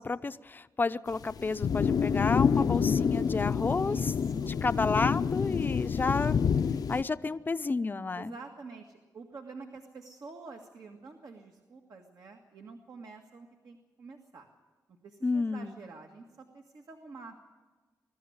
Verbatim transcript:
próprias, pode colocar peso, pode pegar uma bolsinha de arroz de cada lado e já aí já tem um pezinho, né. Exatamente. O problema é que as pessoas criam tantas desculpas, né, e não começam o que tem que começar. Não precisa Hum. exagerar, a gente só precisa arrumar.